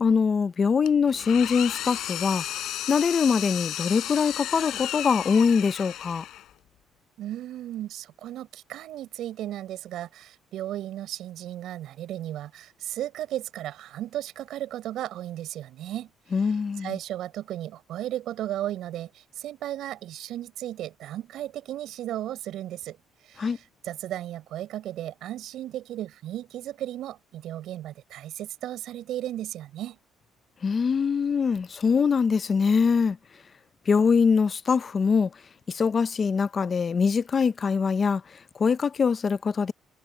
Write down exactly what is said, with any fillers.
あの、病院の新人スタッフは、慣れるまでにどれくらいかかることが多いんでしょうか？うーん、そこの期間についてなんですが、病院の新人が慣れるには数ヶ月から半年かかることが多いんですよね。うーん。最初は特に覚えることが多いので、先輩が一緒について段階的に指導をするんです。はい。雑談や声かけで安心できる雰囲気づくりも医療現場で大切とされているんですよね。うーん、そうなんですね。病院のスタッフも忙しい中で短い会話や声かけをすることで